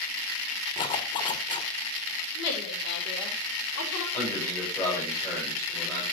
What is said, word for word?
Maybe an idea. I cannot... Hundred meter throbbing turns will not